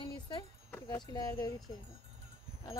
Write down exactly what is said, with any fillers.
Nice, que eu acho que ele era de Oritiba.